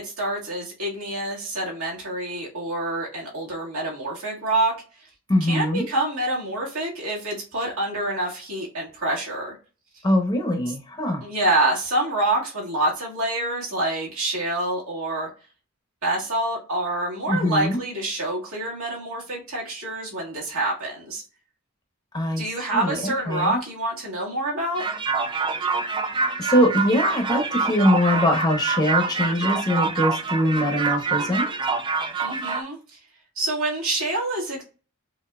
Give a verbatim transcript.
It starts as igneous, sedimentary, or an older metamorphic rock. Can Mhm. become metamorphic if it's put under enough heat and pressure. Oh, really? Huh. Yeah, some rocks with lots of layers, like shale or basalt, are more Mhm. likely to show clear metamorphic textures when this happens. I Do you have a see. certain Okay. rock you want to know more about? So, yeah, I'd like to hear more about how shale changes when it goes through metamorphism. hmm So when shale is